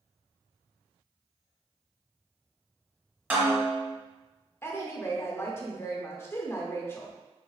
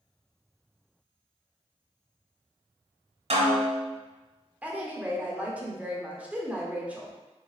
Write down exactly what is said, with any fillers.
At any rate, I liked him very much, didn't I, Rachel?